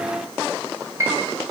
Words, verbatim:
(no speech)